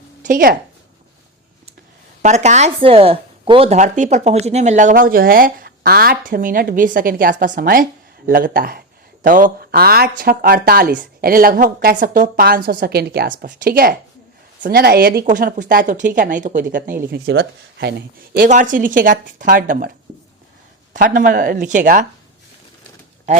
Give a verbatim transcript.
ठीक है। प्रकाश को धरती पर पहुंचने में लगभग जो है आठ मिनट बीस सेकंड के आसपास समय लगता है। तो आठ छक अड़तालीस यानी लगभग कह सकते हो पाँच सौ सेकंड के आसपास। ठीक है, समझा ना। यदि क्वेश्चन पूछता है तो ठीक है, नहीं तो कोई दिक्कत नहीं, लिखने की जरूरत है नहीं। एक और चीज लिखिएगा, थर्ड नंबर थर्ड नंबर लिखिएगा